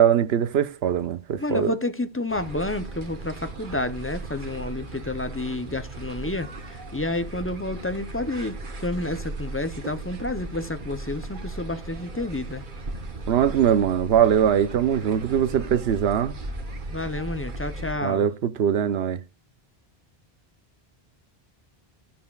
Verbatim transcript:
A Olimpíada foi foda, mano. Foi Mano, eu vou foda. ter que tomar banho porque eu vou pra faculdade, né? Fazer uma Olimpíada lá de gastronomia. E aí, quando eu voltar, a gente pode terminar essa conversa e tal. Foi um prazer conversar com você. Você é uma pessoa bastante entendida. Pronto, meu mano. Valeu aí, tamo junto. O que você precisar. Valeu, maninho. Tchau, tchau. Valeu por tudo, é nóis.